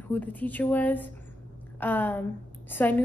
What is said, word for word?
who the teacher was. Um, so I knew